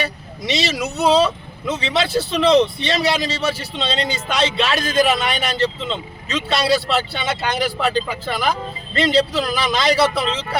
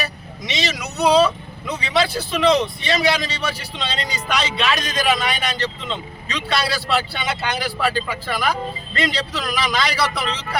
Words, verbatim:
నీ నువ్వు నువ్వు విమర్శిస్తున్నావు, సీఎం గారిని విమర్శిస్తున్నావు, కానీ నీ స్థాయి గాడిదిరా నాయన అని చెప్తున్నాం. యూత్ కాంగ్రెస్ పక్షాన, కాంగ్రెస్ పార్టీ పక్షాన మేము చెప్తున్నాం. నా నాయకత్వం యూత్